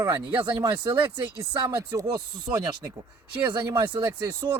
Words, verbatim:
Я займаюся селекцією і саме цього соняшнику. Ще я займаюся селекцією сору.